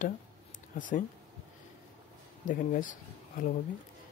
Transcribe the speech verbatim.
একটা আছে, দেখেন গাইস ভালোভাবে।